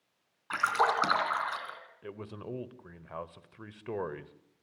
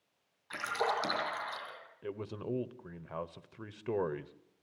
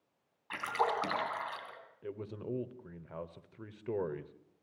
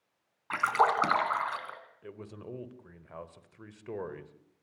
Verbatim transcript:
It was an old greenhouse of three stories.